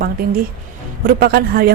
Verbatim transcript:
Tumpang Tindih merupakan hal yang